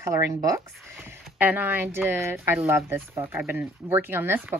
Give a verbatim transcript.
coloring books. And I did, I love this book. I've been working on this book